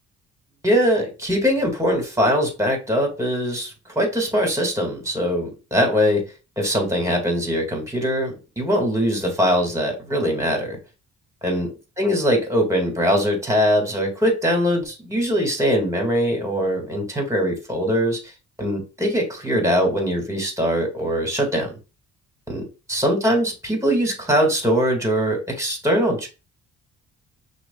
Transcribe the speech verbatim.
Yeah, keeping important files backed up is quite the smart system. So that way, if something happens to your computer, you won't lose the files that really matter. And things like open browser tabs or quick downloads usually stay in memory or in temporary folders, and they get cleared out when you restart or shut down. And sometimes people use cloud storage or external